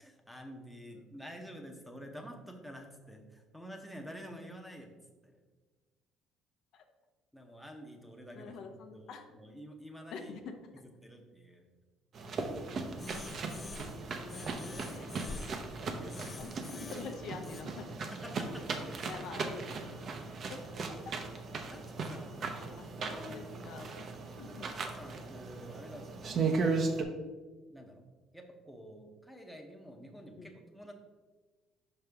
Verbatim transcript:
アンディ、大丈夫ですと。俺黙っとくからっつって。友達には誰にも言わないよっつって。でもアンディと俺だけのことをいいまだに譲ってるっていう。新しいアンディだった。Sneakers. なんだろう、やっぱこう海外にも日本にも結構友達